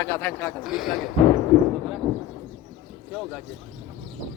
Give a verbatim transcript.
કાકા થાય કાકા બીક લાગે કેવો ગાજે